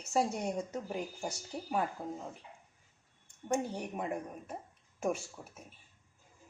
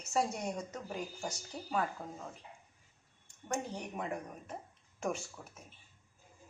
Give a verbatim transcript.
ಸಂಜೆ ಹೊತ್ತು ಬ್ರೇಕ್ಫಾಸ್ಟ್ಗೆ ಮಾಡ್ಕೊಂಡು ನೋಡಿ. ಬನ್ನಿ ಹೇಗೆ ಮಾಡೋದು ಅಂತ ತೋರಿಸ್ಕೊಡ್ತೀನಿ.